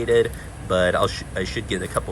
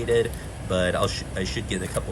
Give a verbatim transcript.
but I'll sh I should get a couple